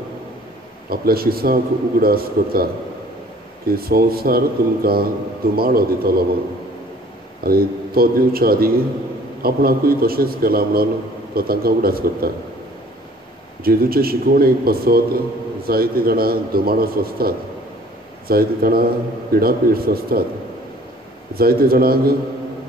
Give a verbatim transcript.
आपल्या शिसाक उगडास करता की संवसार तुमकां दुमाळो दितलो म्हूण, आनी तो दिवच्या आदीं आपणाकूय तशेंच केलां म्हणून तो तांकां उगडास करता. जेजूचे शिकवणेक पासत जायतीं जाणां दुमाळो सोंसतात, जायतीं जाणां पिडापीड सोंसतात, जायते जाणांक